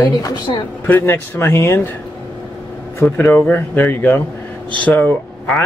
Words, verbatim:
eighty percent. Put it next to my hand. Flip it over. There you go. So I